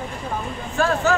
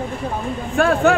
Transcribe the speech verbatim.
sir sir